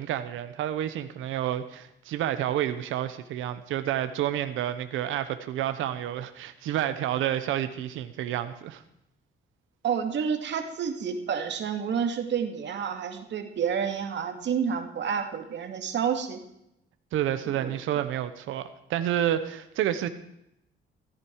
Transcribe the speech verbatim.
感的人，他的微信可能有几百条未读消息这个样子，就在桌面的那个 app 图标上有几百条的消息提醒这个样子。哦，就是他自己本身，无论是对你也好，还是对别人也好，他经常不爱回别人的消息。是的，是的，你说的没有错，但是这个是